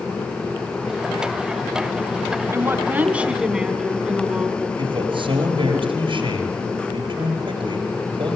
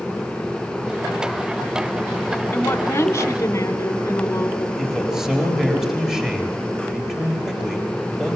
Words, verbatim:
And what then, she demanded in a low, he felt so embarrassed and ashamed, he turned quickly, felt